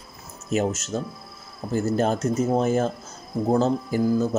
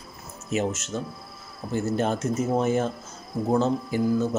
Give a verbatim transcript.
ഈ ഔഷധം. അപ്പോൾ ഇതിൻ്റെ ആത്യന്തികമായ ഗുണം എന്ന്